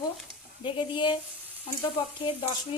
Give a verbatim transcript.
ঢেকে দিয়ে অন্ততপক্ষে দশ মিনিট